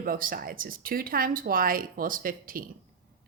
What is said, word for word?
both sides. It's two times y equals fifteen.